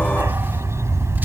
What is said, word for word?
(no speech)